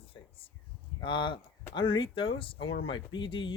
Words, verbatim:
face. Uh, underneath those, I'm wearing my B D